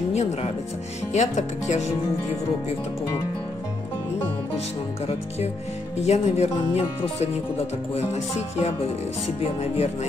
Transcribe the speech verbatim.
Мне нравится. Я, так как я живу в Европе, в таком, ну, обычном городке, я, наверное, мне просто некуда такое носить. Я бы себе, наверное,